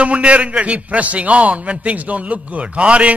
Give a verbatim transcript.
முன்னேறுங்கள். Keep pressing on when things don't look good.